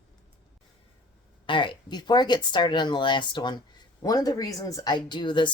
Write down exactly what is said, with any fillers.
Alright, before I get started on the last one, one of the reasons I do this